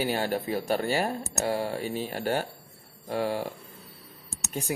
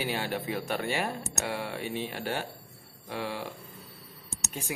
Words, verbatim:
Ini ada filternya, uh, ini ada uh, casing